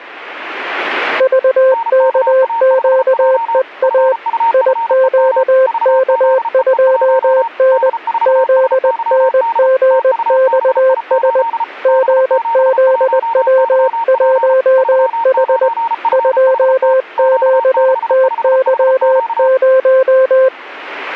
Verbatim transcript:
(no speech)